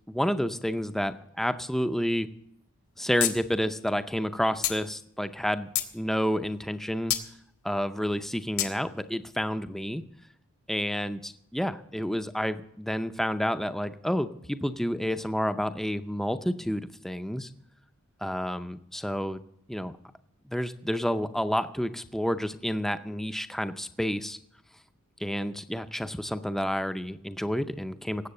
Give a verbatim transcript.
One of those things that absolutely serendipitous that I came across this, like had no intention of really seeking it out, but it found me. And yeah, it was, I then found out that like, oh, people do A S M R about a multitude of things. Um, so, you know, there's there's a, a lot to explore just in that niche kind of space. And yeah, chess was something that I already enjoyed and came across.